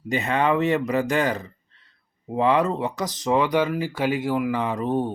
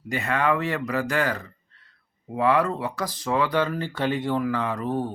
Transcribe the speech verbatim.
They have a brother. వారు ఒక సోదరుని కలిగి ఉన్నారు.